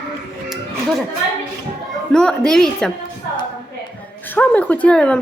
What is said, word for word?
Дуже. Ну, дивіться. Що ми хотіли вам